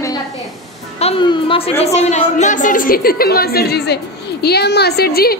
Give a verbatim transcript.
हम मास्टर जी से मिला, मास्टर जी से मास्टर जी से ये है मास्टर जी।